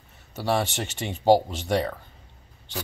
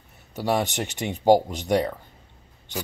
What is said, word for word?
the nine sixteenths bolt was there. So